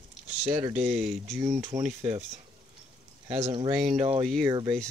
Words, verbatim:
Saturday, June twenty-fifth. Hasn't rained all year, basically.